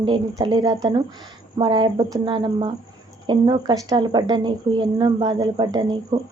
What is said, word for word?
నీ తల్లిరాతను మరాయబోతున్నానమ్మా. ఎన్నో కష్టాలు పడ్డ నీకు, ఎన్నో బాధలు పడ్డ నీకు